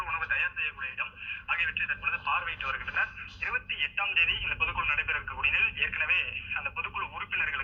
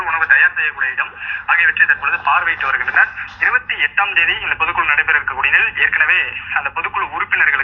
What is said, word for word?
முகமது தயார் செய்யக்கூடிய இடம் ஆகியவற்றை தற்பொழுது பார்வையிட்டு வருகின்றனர். இருபத்தி எட்டாம் தேதி இந்த பொதுக்குழு நடைபெற இருக்கக்கூடிய ஏற்கனவே அந்த பொதுக்குழு உறுப்பினர்களுக்கு